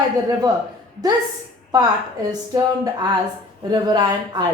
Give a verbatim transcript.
by the river. This part is termed as riverine island.